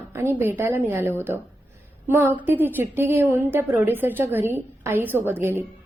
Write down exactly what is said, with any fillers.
आणि भेटायला मिळालं होतं. मग ती ती चिठ्ठी घेऊन त्या प्रोड्युसरच्या घरी आईसोबत गेली.